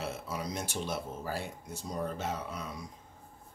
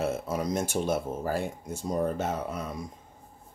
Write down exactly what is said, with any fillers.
uh, on a mental level, right? It's more about um,